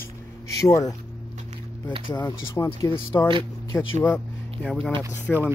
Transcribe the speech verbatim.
shorter. But uh, just wanted to get it started, catch you up. Yeah, we're gonna have to fill in